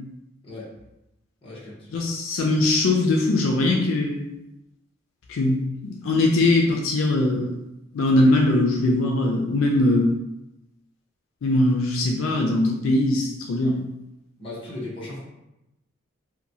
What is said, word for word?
Ouais, ouais, je capte. Genre, ça me chauffe de fou. Genre, rien que, que en été, partir euh, bah, en Allemagne, euh, je voulais voir, euh, ou même, euh, même en- je sais pas, dans d'autres pays, c'est trop bien. Bah, surtout l'été prochain.